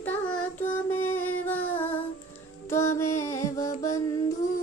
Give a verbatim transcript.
त्वमेव त्वमेव बन्धु।